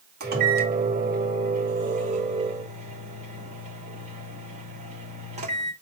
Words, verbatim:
(no speech)